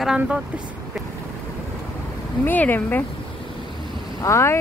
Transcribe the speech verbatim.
grandotes. Miren, ve. Ay.